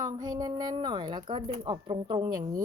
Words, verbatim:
รองให้แน่นๆหน่อยแล้วก็ดึงออกตรงๆอย่างนี้